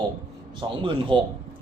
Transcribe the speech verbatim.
สองหมื่นหก